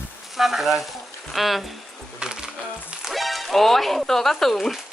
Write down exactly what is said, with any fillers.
มามาเลยอืมโอ้ยตัวก็สูง